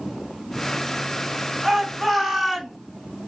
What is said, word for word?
(no speech)